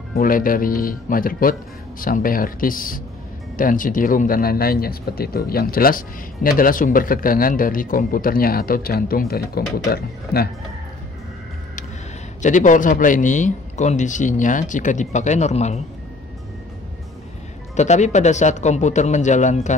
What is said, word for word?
mulai dari motherboard sampai hard disk dan C D ROM dan lain-lainnya seperti itu. Yang jelas ini adalah sumber tegangan dari komputernya atau jantung dari komputer. Nah, jadi power supply ini kondisinya jika dipakai normal, tetapi pada saat komputer menjalankan